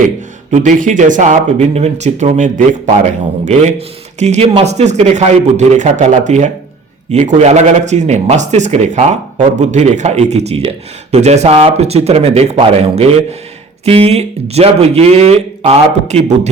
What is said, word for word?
तो देखिए, जैसा आप विभिन्न विभिन्न चित्रों में देख पा रहे होंगे कि ये मस्तिष्क रेखा, ये बुद्धि रेखा कहलाती है। ये कोई अलग अलग चीज नहीं, मस्तिष्क रेखा और बुद्धि रेखा एक ही चीज है। तो जैसा आप चित्र में देख पा रहे होंगे कि जब ये आपकी बुद्धि